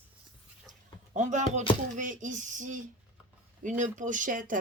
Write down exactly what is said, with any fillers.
On va retrouver ici une pochette